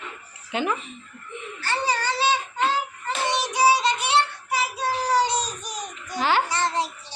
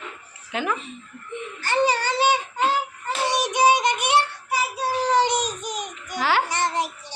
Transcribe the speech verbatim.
কেন? হ্যাঁ